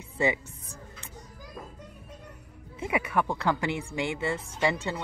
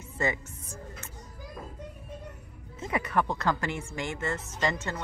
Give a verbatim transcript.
six. I think a couple companies made this. Fenton